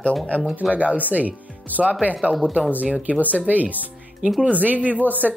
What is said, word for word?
Então é muito legal isso aí. Só apertar o botãozinho aqui você vê isso. Inclusive você